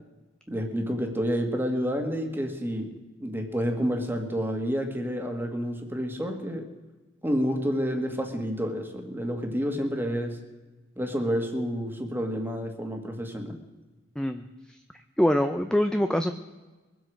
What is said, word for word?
Le explico que estoy ahí para ayudarle y que si después de conversar todavía quiere hablar con un supervisor, que con gusto le, le facilito eso. El objetivo siempre es resolver su, su problema de forma profesional. Mm. Y bueno, por último caso,